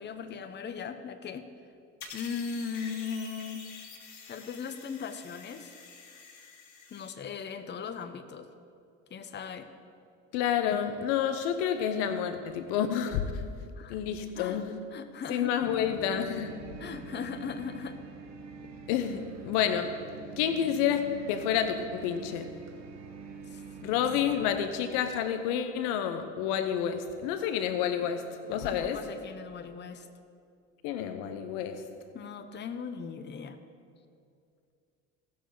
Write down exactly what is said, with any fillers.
yo porque ya muero ya, ¿ya qué? Mm, tal vez las tentaciones, no sé, en todos los ámbitos, quién sabe. Claro, no, yo creo que es la muerte, tipo, listo, sin más vuelta. Bueno, ¿quién quisieras que fuera tu pinche? ¿Robin, Batichica, Harley Quinn o Wally West? No sé quién es Wally West, ¿vos sabés? No sé quién es Wally West. ¿Quién es Wally West? No tengo ni idea.